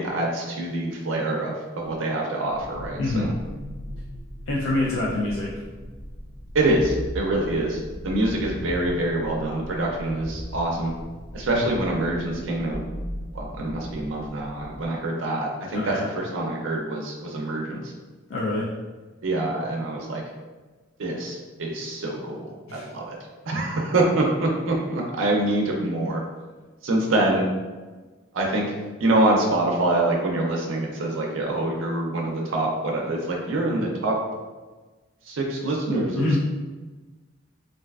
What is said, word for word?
adds to the flair of, of what they have to offer, right? So, and for me, it's about the music. It is. It really is. The music is very, very well done. The production is awesome, especially when Emergence came out. Well, it must be a month now. When I heard that, I think okay. that's the first song I heard was was Emergence. Oh, really? Yeah, and I was like, this is so cool. I love it. I need more. Since then, I think, you know, on Spotify, like when you're listening, it says like, oh, you're one of the top, whatever. It's like, you're in the top six listeners.